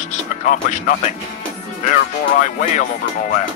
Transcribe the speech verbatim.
accomplish nothing. Therefore I wail over Moab.